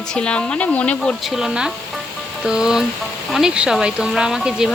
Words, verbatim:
ছিলাম, মানে মনে পড়ছিল না। তো অনেক সবাই তোমরা আমাকে যেভাবে